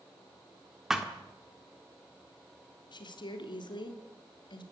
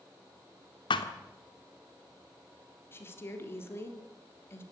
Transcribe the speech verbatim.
She steered easily and